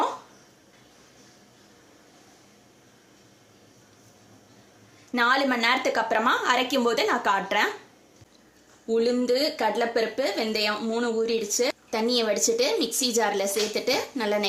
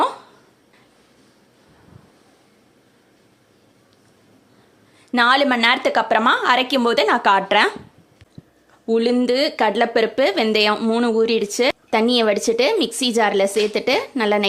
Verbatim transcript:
நாலு மணி நேரத்துக்கு அப்புறமா அரைக்கும் போது நான் காட்டுறேன். உளுந்து, கடலைப்பருப்பு, வெந்தயம் மூணு ஊறிடுச்சு. தண்ணியை வடிச்சிட்டு மிக்சி ஜாரில் சேர்த்துட்டு நல்லா